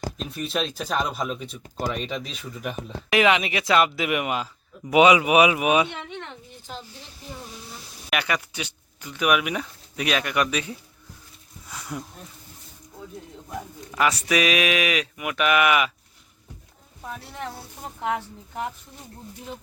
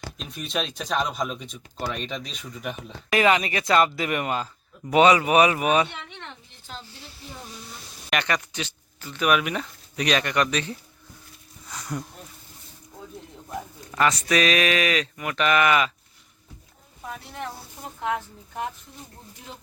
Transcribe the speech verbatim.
In future ইচ্ছা আছে আরো ভালো কিছু করা, এটা দিয়ে শুরুটা হলো। এই রানীকে চাপ দেবে মা, বল বল বল। জানি না চাপ দিলে কি হবে, মা একা তুলতে পারবি না, দেখি একা কর দেখি। আস্তে মোটা পারি না, আমার কোনো কাজ নেই, কাজ শুধু বুদ্ধির